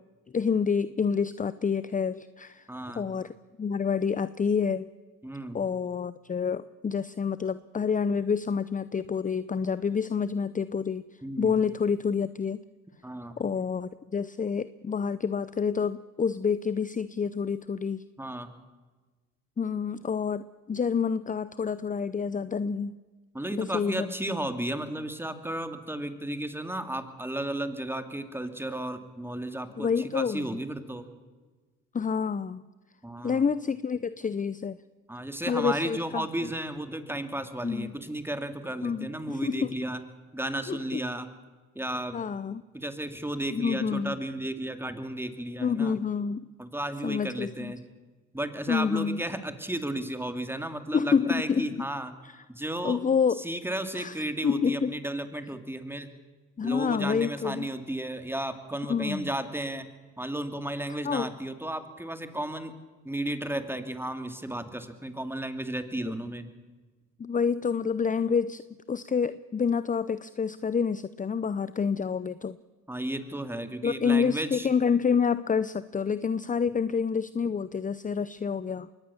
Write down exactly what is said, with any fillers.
Hindi English तो आती है खैर, हाँ। और मारवाड़ी आती ही है। हम्म। और जैसे मतलब हरियाणवी भी समझ में आती है पूरी, पंजाबी भी समझ में आती है पूरी, हम्म। बोलनी थोड़ी थोड़ी आती है। हाँ और जैसे बाहर की बात करें तो उज़्बेक की भी सीखी है थोड़ी थोड़ी। हाँ। हम्म और जर्मन का थोड़ा थोड़ा आइडिया ज्यादा नहीं है। मतलब ये तो बस यही काफी सब। अच्छी हॉबी है, मतलब इससे आपका मतलब एक तरीके से ना आप अलग अलग जगह के कल्चर और नॉलेज आपको वही अच्छी तो। खासी होगी फिर तो। हाँ, हाँ। लैंग्वेज सीखने की अच्छी चीज है। हाँ जैसे मतलब हमारी इससे जो काफी। हॉबीज हैं वो तो टाइम पास वाली है, हम्म। कुछ नहीं कर रहे तो कर लेते हैं ना, मूवी देख लिया, हम्म। गाना सुन लिया, या हाँ। कुछ ऐसे शो देख हम्म लिया, छोटा हम्म भीम देख लिया, कार्टून देख लिया, है हम्म ना। हम्म हम हम्म, तो आज भी वही समझ कर गई लेते हैं। समझ गई। बट ऐसे आप हम्म लोगों की क्या है, हम्म। अच्छी है थोड़ी सी हॉबीज, है ना, मतलब लगता है कि हाँ जो वो। सीख रहा है उससे क्रिएटिव होती है, अपनी डेवलपमेंट होती है, हमें लोगों को हाँ जानने वही में तो। आसानी होती है, या कौन कहीं हम हम्म जाते हैं, मान लो उनको हमारी लैंग्वेज ना हाँ। आती हो, तो आपके पास एक कॉमन मीडिएटर रहता है कि हाँ हम इससे बात कर सकते हैं, कॉमन लैंग्वेज रहती है दोनों में। वही तो मतलब लैंग्वेज उसके बिना तो आप एक्सप्रेस कर ही नहीं सकते ना, बाहर कहीं जाओगे तो। हाँ ये तो है, क्योंकि मतलब इंग्लिश लैंग्वेज। स्पीकिंग कंट्री में आप कर सकते हो, लेकिन सारी कंट्री इंग्लिश नहीं बोलती, जैसे रशिया हो गया।